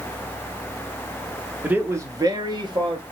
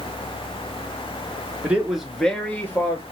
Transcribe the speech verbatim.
But it was very far